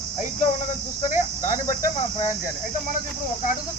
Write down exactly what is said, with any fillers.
హైట్లో ఉన్నదని చూస్తేనే దాన్ని బట్టే మనం ప్రయాణం చేయాలి. అయితే మనకి ఇప్పుడు ఒక అడుగు